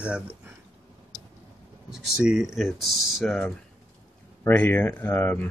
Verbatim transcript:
have, as you can see, it's uh, right here. Um,